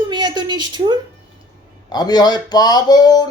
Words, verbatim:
তুমি এত নিষ্ঠুর? আমি হয় পাবো